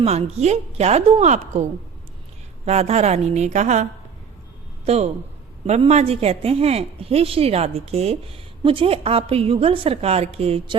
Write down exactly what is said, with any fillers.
मांगिए, क्या दूं आपको? राधा रानी ने कहा। तो ब्रह्मा जी कहते हैं, हे श्री राधिके, मुझे आप युगल सरकार के